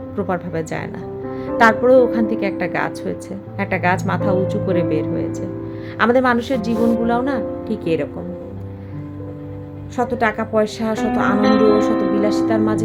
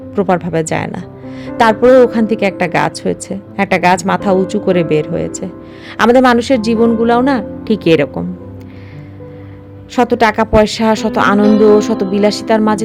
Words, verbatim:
প্রপারভাবে যায় না। তারপরেও ওখান থেকে একটা গাছ হয়েছে, একটা গাছ মাথা উঁচু করে বের হয়েছে। আমাদের মানুষের জীবনগুলোও না ঠিক এরকম, শত টাকা পয়সা, শত আনন্দ, শত বিলাসিতার মাঝে